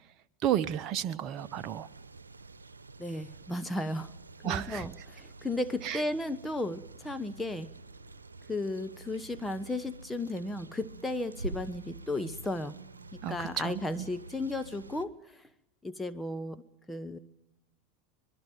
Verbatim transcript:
또 일을 하시는 거예요 바로. 네. 맞아요. 그래서 근데 그때는 또 참 이게 그 두 시 반 세 시쯤 되면 그때의 집안일이 또 있어요. 아 그니까 아이 그쵸. 간식 챙겨 주고 이제 뭐 그